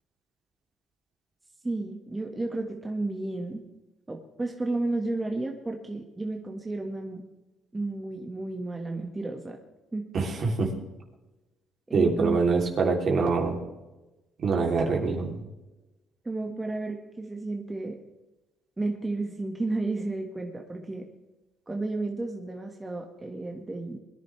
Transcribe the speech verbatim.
Sí, yo, yo creo que también, o, pues por lo menos yo lo haría porque yo me considero una mu- muy, muy mala mentirosa. Sí, por lo Entonces, menos para que no, no la agarren, hijo. como para ver qué se siente mentir sin que nadie se dé cuenta, porque cuando yo miento es demasiado evidente